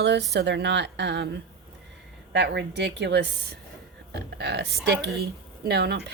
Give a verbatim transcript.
so they're not um, that ridiculous uh, sticky. No, not